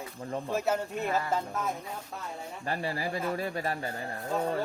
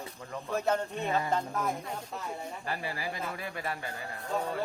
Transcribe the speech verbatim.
มันล้มช่วยเจ้าหน้าที่ครับดันป้ายนะครับป้ายอะไรนะดันแบบไหนไปดูดิไปดันแบบไหนนะ